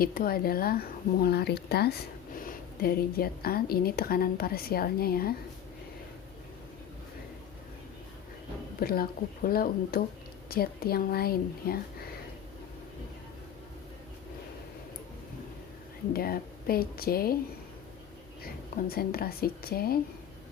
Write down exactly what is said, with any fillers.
itu adalah molaritas dari zat A. Ini tekanan parsialnya ya. Berlaku pula untuk zat yang lain ya. Ada P C, konsentrasi C,